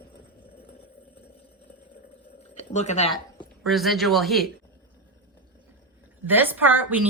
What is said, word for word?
Look at that residual heat. This part we need